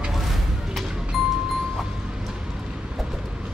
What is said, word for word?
(no speech)